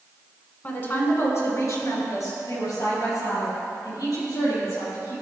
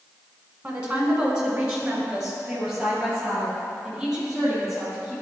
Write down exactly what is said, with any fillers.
By the time the boats had reached Memphis they were side by side, and each exerting itself to keep